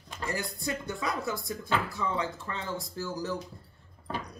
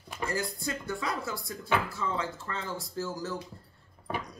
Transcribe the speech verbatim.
And it's tip, the five of cups typically we call like the crying over spilled milk.